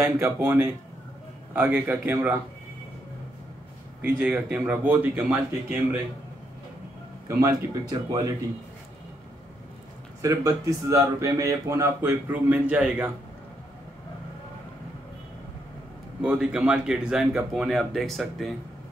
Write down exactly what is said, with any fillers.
Line का phone है, आगे का कैमरा, पीछे का कैमरा, बहुत ही कमाल के कैमरे, कमाल की पिक्चर क्वालिटी। सिर्फ बत्तीस हजार रुपये में ये फोन आपको अप्रूव मिल जाएगा। बहुत ही कमाल के डिजाइन का फोन है, आप देख सकते हैं।